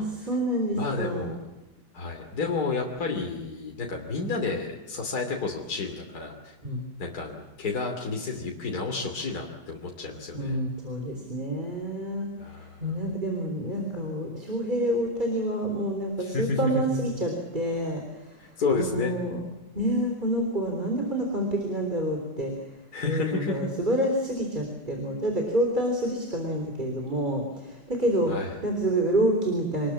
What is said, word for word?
そうなんですまあでか。も、はい。でもやっぱり、なんかみんなで支えてこそのチームだから、なんかあの、怪我気にせずゆっくり治してほしいなって思っちゃいますよね。うん、そうですね。なんかでも、なんか、翔平大谷はもうなんかスーパーマンすぎちゃって、そうですね。もう、ね、この子はなんでこんな完璧なんだろうっていうのが素晴らしすぎちゃって、もうただ驚嘆するしかないんだけれども、だけど、はい。なんかそういう朗希みたい